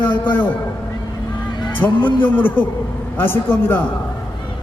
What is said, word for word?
할까요? 전문 용어로 아실 겁니다.